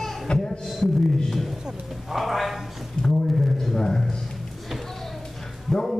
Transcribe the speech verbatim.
Catch the vision. All right. Going back to that. Don't